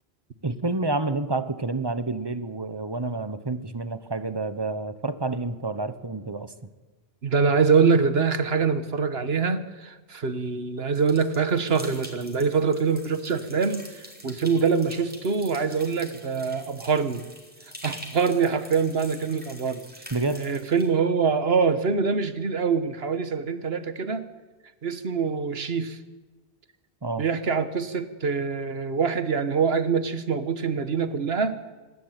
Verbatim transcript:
الفيلم يا عم اللي انت قعدت تكلمنا عليه بالليل و... وانا ما... ما فهمتش منك حاجه. ده ده اتفرجت عليه امتى ولا عرفت امتى ده اصلا؟ ده انا عايز اقول لك ده, ده اخر حاجه انا متفرج عليها في ال... عايز اقول لك في اخر شهر مثلا، بقالي فتره طويله ما شفتش افلام. والفيلم ده لما شفته عايز اقول لك ده ابهرني. ابهرني حرفيا بمعنى كلمه ابهرني. بجد؟ آه، فيلم هو اه الفيلم ده مش جديد قوي، من حوالي سنتين ثلاثه كده. اسمه شيف. اه. بيحكي عن قصه آه، واحد، يعني هو اجمد شيف موجود في المدينه كلها.